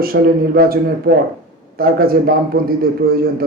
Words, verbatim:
সালে নির্বাচনের পর তার কাছে বামপন্থীদের প্রয়োজন